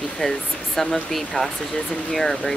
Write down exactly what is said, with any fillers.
because some of the passages in here are very